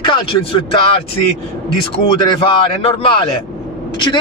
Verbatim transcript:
calcio insultarsi, discutere, fare, è normale. Ci